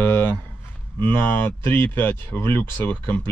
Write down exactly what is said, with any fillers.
на три и пять в люксовых комплектах.